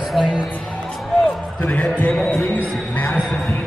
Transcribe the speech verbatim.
To the head table, please, Madison.